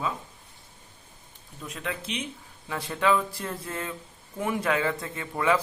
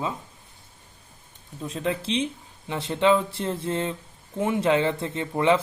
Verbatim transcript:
তো সেটা কি না, সেটা হচ্ছে যে কোন জায়গা থেকে প্রোলাপস